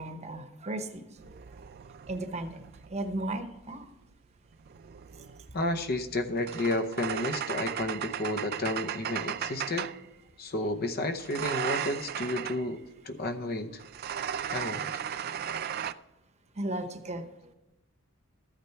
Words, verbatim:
and uh, fiercely independent. I admired that. Ah, she's definitely a feminist icon before the term even existed. So, besides reading, what else do you do to unwind? Unwind. I love to cook.